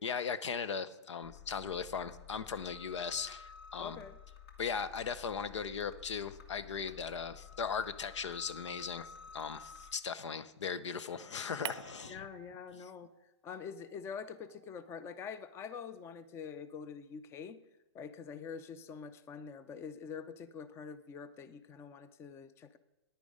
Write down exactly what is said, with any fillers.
Yeah, yeah, Canada um, sounds really fun. I'm from the U S, um, okay. But yeah, I definitely want to go to Europe too. I agree that uh, their architecture is amazing. Um, it's definitely very beautiful. Yeah, yeah, no. Um, is is there like a particular part? Like I've I've always wanted to go to the U K, right? Because I hear it's just so much fun there. But is is there a particular part of Europe that you kind of wanted to check